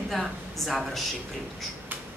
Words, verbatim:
da završi priču.